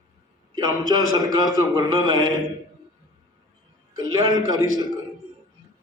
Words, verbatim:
की आमच्या सरकारचं वर्णन आहे कल्याणकारी सरकार.